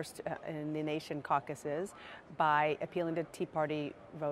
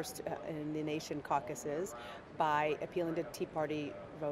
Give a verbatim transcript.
First in the nation caucuses by appealing to Tea Party voters.